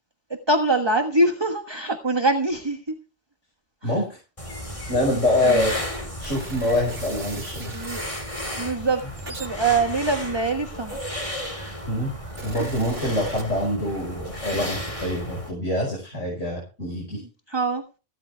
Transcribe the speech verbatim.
الطبلة اللي عندي ونغني. ممكن نعمل بقى شوف المواهب بقى اللي عند الشباب. بالظبط، تبقى ليلة من ليالي السمر. مم. وبرضه ممكن لو حد عنده آلة موسيقية برضه بيعزف حاجة يجي. اه